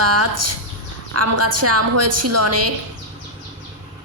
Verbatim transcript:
গাছ, আম গাছে আম হয়েছিল অনেক।